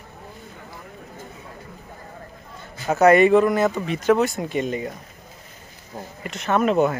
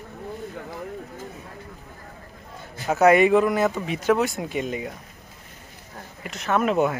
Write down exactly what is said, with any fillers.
কাকা এই গরু নিয়ে এত ভিতরে বসছেন কে লেগা? একটু সামনে বহেন।